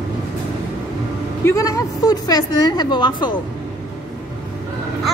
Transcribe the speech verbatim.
You're gonna have food first and then have a waffle.